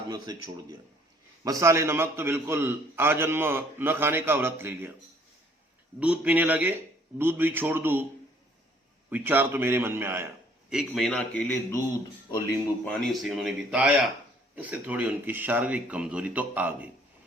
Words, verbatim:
में से छोड़ दिया। मसाले नमक तो बिल्कुल आजन्म न खाने का व्रत ले लिया। दूध पीने लगे, दूध भी छोड़ दूं, विचार तो मेरे मन में आया। एक महीना के लिए दूध और नींबू पानी से उन्होंने बिताया, इससे थोड़ी उनकी शारीरिक कमजोरी तो आ गई।